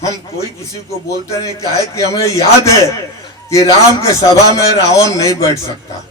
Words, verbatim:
हम कोई किसी को बोलते नहीं, क्या है कि हमें याद है कि राम के सभा में रावण नहीं बैठ सकता।